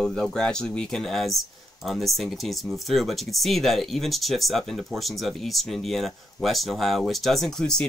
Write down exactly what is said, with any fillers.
they'll gradually weaken as um, this thing continues to move through. But you can see that it even shifts up into portions of eastern Indiana, western Ohio, which does include Cedar